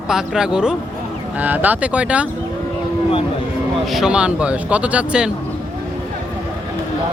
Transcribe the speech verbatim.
পাকড়া গরু, দাঁতে কয়টা? সমান বয়স। কত চাচ্ছেন?